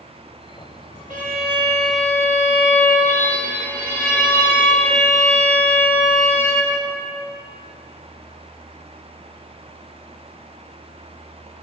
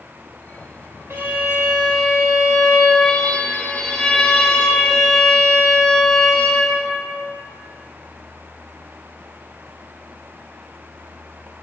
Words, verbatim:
(no speech)